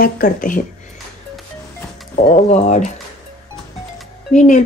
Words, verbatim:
Check करते हैं। ओह God, मेरी नेल